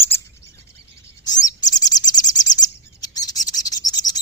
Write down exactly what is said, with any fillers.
(no speech)